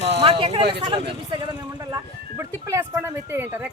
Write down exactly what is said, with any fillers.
మాకు ఎక్కడైనా స్థలం చూపిస్తే కదా మేము ఉండాలా. ఇప్పుడు తిప్పలు వేసుకోవడం ఎత్తే అంటారు.